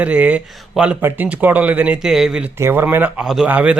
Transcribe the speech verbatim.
సరే వాళ్ళు పట్టించుకోవడం లేదని అయితే వీళ్ళు తీవ్రమైన ఆదో ఆవేదన